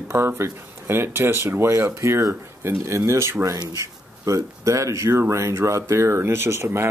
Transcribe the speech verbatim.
perfect, and it tested way up here in, in this range. But that is your range right there, and it's just a matter